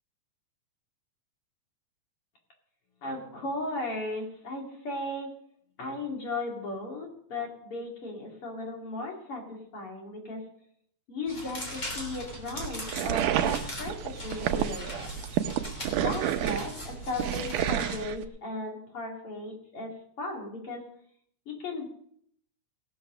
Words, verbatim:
Of course, I'd say I enjoy both, but baking is a little more satisfying because you get to see it rise or get perfectly seared. That said, assembling toppings and parfaits is fun because you can